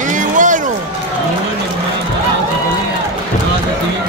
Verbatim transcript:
Y bueno.